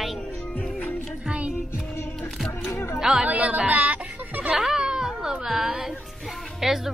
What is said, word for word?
Hi. Hi. Oh, I'm oh, Lobat. Lobat. Here's the